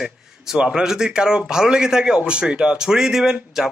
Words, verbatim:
So আপনার যদি কারো ভালো লেগে থাকে অবশ্যই এটা ছড়িয়ে দিবেন।